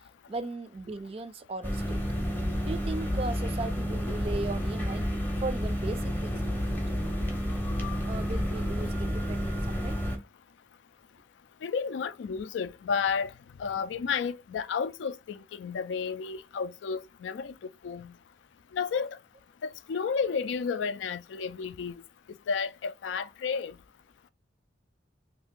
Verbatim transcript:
when billions are at stake. Do you think uh, society will rely on A I for even basic things in the future? Uh, will we lose independence someday? Maybe not lose it, but uh, we might the outsource thinking the way we outsource memory to phones. Doesn't that slowly reduce our natural abilities? Is that a fair trade?